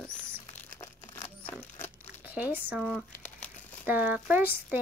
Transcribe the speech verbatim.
Okay, so the first thing